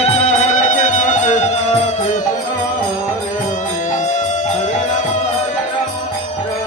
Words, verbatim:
(no speech)